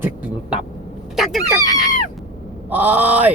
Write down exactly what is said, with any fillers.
จะกินตับจักจักจักโอ้ย